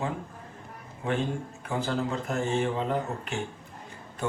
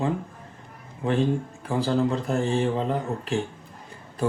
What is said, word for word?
One वही कौन सा नंबर था, ये वाला, ओके। तो